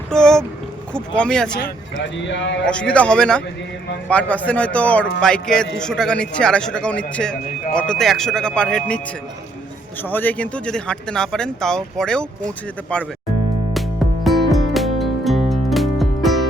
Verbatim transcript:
তো খুব কমই আছে, অসুবিধা হবে না। পার পার্সেন্ট হয়তো বাইকে দুশো টাকা নিচ্ছে, আড়াইশো টাকাও নিচ্ছে, অটোতে একশো টাকা পার হেড নিচ্ছে। তো সহজেই কিন্তু যদি হাঁটতে না পারেন তাও পরেও পৌঁছে যেতে পারবে।